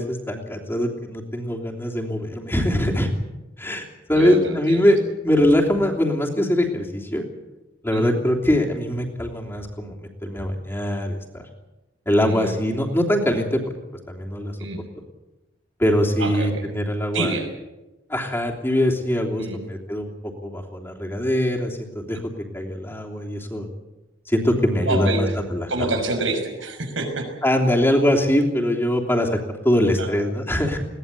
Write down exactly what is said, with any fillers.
veces tan cansado que no tengo ganas de moverme. ¿Sabes? Yo te A mí entiendo. me me relaja más, bueno, más que hacer ejercicio, la verdad creo que a mí me calma más como meterme a bañar, estar el agua así, no no tan caliente porque, pues, también no la Mm. soporto, pero Okey, sí okey. tener el agua Tibia. ajá, tibia así a gusto, Mm. me quedo un poco bajo la regadera, siento dejo que caiga el agua y eso siento que me ayuda más a Móvete, como relajarme. canción triste. Ándale, algo así, pero yo para sacar todo el estrés, Ajá. ¿no?